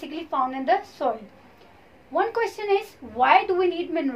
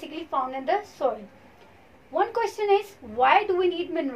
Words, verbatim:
found in the soil. One question is, why do we need minerals?